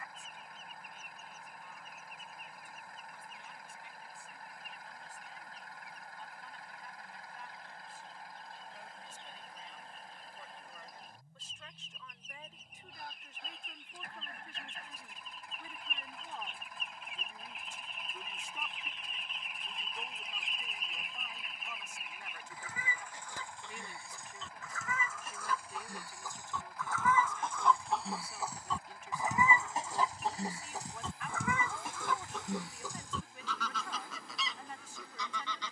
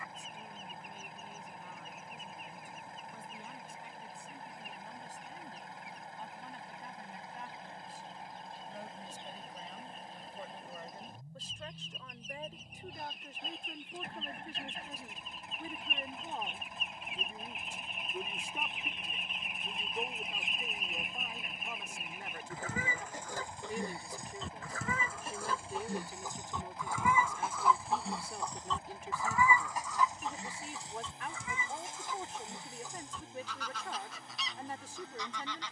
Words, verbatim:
Stretched on bed, two doctors, matron, four colored prisoners present, Whitaker and Paul. Will you, will you stop beating? Will you go without paying your fine and promise never to bring her up? Failing to secure this, she went daily to Mister Tumulty's office asking if he himself could not intercede for her. He had received was out of all proportion to the offense with which we were charged, and that the superintendent